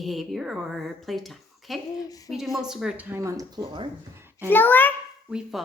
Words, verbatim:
behavior or playtime, okay? We do most of our time on the floor. And floor? We fall.